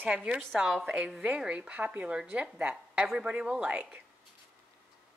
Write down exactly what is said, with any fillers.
to have yourself a very popular dip that everybody will like.